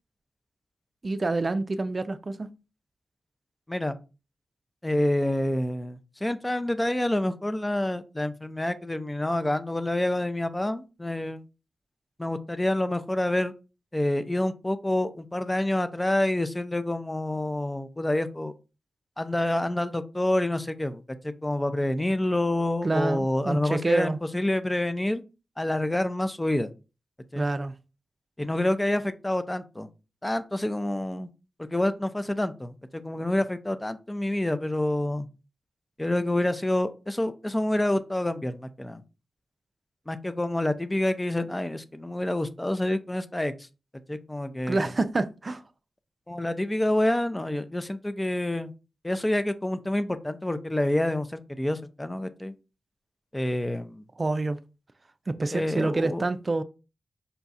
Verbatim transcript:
Ir adelante y cambiar las cosas. Mira, eh, sin entrar en detalle, a lo mejor la, la enfermedad que terminó acabando con la vida de mi papá, eh, me gustaría a lo mejor haber eh, ido un poco, un par de años atrás y decirle como, puta viejo, anda, anda al doctor y no sé qué, pues, ¿cachai? Como para prevenirlo, Claro, o a lo un mejor si era chequeo, imposible de prevenir, alargar más su vida, ¿cachai? claro. Y no creo que haya afectado tanto, tanto así como, porque igual no fue hace tanto, ¿cachai? Como que no hubiera afectado tanto en mi vida, pero yo creo que hubiera sido, eso, eso me hubiera gustado cambiar, más que nada. Más que como la típica que dicen, ay, es que no me hubiera gustado salir con esta ex, ¿cachai? Como que, Claro. como la típica weá, no, yo, yo siento que eso ya que es como un tema importante porque es la vida de un ser querido cercano, ¿cachai? Eh, Obvio. Especial, si eh, lo quieres u- tanto.